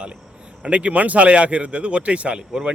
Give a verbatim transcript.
சாலை அன்றைக்கு மண் சாலையாக இருந்தது, ஒற்றை சாலை. ஒரு